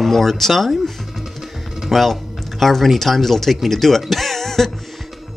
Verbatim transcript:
More time? Well, however many times it'll take me to do it.